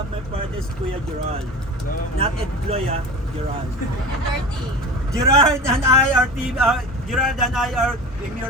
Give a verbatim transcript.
My partner is Kuya Gerald. Not Ed Gloy, ah. Gerald. Gerard and I are team. Uh, Gerald and I are